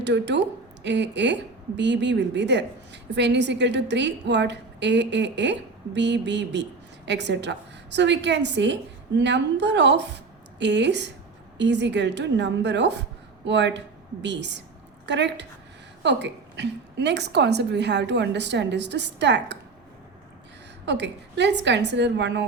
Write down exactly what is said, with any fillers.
to two, A A, B B will be there. If n is equal to three, what? A A A, B B B, et cetera. So we can say number of A's is equal to number of what? B's. Correct? Okay. Next concept we have to understand is the stack. Okay, let's consider one of